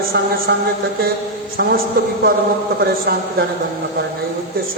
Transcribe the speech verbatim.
সঙ্গে সঙ্গে থেকে সমস্ত বিপদ মুক্ত করে শান্তি দানে ধন্য করেন এই উদ্দেশ্য